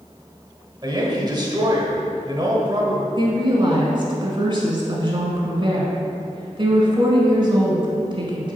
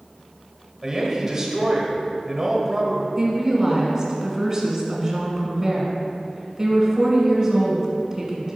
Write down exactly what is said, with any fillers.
a Yankee destroyer, in all probability. They realized the verses of Jean Prouvaire. They were forty years old, taking